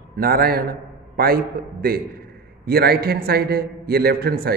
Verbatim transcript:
Narayan pipe दे। ये right hand side है, ये लेफ्ट हैंड साइड